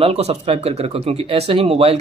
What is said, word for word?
channel को subscribe करके रखो, क्योंकि ऐसे ही मोबाइल